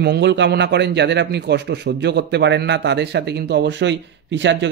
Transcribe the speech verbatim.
মঙ্গল কামনা করেন। যাদের আপনি কষ্ট সহ্য করতে পারেন না তাদের সাথে কিন্তু অবশ্যই পিশাচ